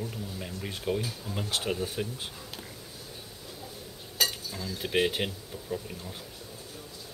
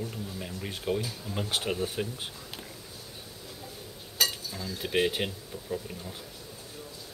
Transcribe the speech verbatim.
All my memories going, amongst other things. I'm debating, but probably not.